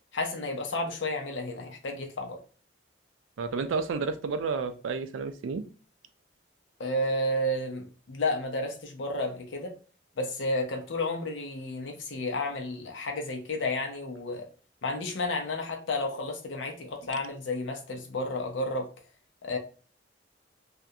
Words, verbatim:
حاسس ان هيبقى صعب شويه يعملها هنا، يحتاج يدفع بره. آه، طب انت اصلا درست بره في اي سنه من السنين؟ أه لا، ما درستش بره قبل كده، بس آه، كان طول عمري نفسي اعمل حاجه زي كده يعني، وما عنديش مانع ان انا حتى لو خلصت جامعتي اطلع اعمل زي ماسترز بره اجرب.